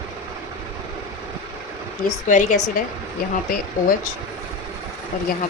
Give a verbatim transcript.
ये स्क्वेरिक एसिड है, यहाँ पे ओ एच और यहाँ